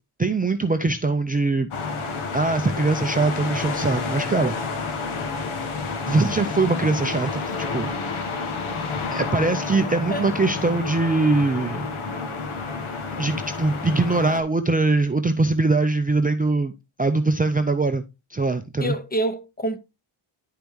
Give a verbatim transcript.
tem muito uma questão de ah, essa criança chata me enchendo o saco. Mas, cara, você já foi uma criança chata. Tipo, é, parece que é muito uma questão de de tipo, ignorar outras, outras possibilidades de vida além do, a do que você tá vivendo agora. Sei lá, entendeu? Eu, eu